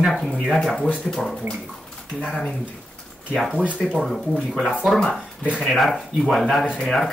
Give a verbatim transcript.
Una comunidad que apueste por lo público, claramente, que apueste por lo público, la forma de generar igualdad, de generar